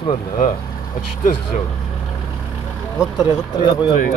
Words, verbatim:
هادشي حتى الجو. غطري غطري ابويا.